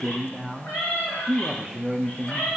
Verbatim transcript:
Diddy now? Do you ever hear anything?